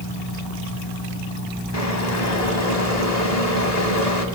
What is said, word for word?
(no speech)